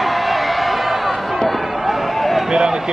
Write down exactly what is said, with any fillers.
Esperando que